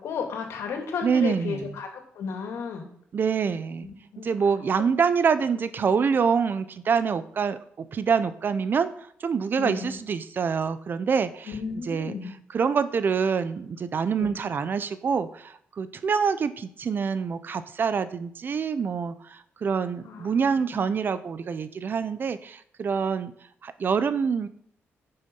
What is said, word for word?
고 아 다른 천들에 비해서 네네네. 가볍구나. 네. 이제 뭐 양단이라든지 겨울용 비단의 옷감 오 비단 옷감이면 좀 무게가 있을 네. 수도 있어요. 그런데 인제 음. 그런 것들은 인제 나눔은 네. 잘 안 하시고 그 투명하게 비치는 뭐 갑사라든지 뭐 그런 아. 문양견이라고 우리가 얘기를 하는데 그런 하 여름